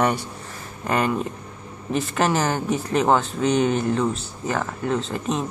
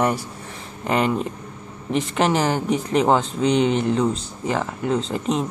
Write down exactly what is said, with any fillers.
guys, and this kind of this leg was we lose, yeah, lose. I think